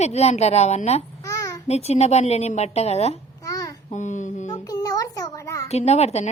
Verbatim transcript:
పెద్ద దాంట్లో రావన్నా నీ చిన్న బండ్లే నేను పట్ట కదా కింద పడతాను